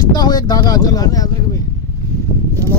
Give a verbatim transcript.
खींचता हूँ एक धागा। चलो चलो